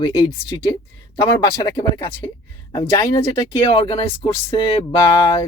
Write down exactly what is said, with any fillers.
Eight স্ট্রিটে। তো আমার বাসার একেবারে কাছে। আমি জানি না যেটা কে অর্গানাইজ করছে বা